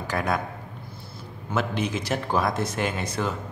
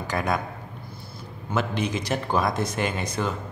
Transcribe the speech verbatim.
cài đặt, mất đi cái chất của hát tê xê ngày xưa.